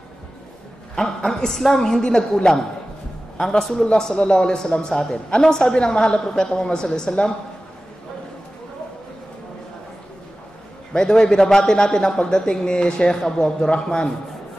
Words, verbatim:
Ang, ang Islam hindi nagkulang. Ang Rasulullah sallallahu alaihi wasallam sa atin. Anong sabi ng mahal na propeta Muhammad sallallahu alaihi wasallam? By the way, binabati natin ang pagdating ni Sheikh Abu Abdurrahman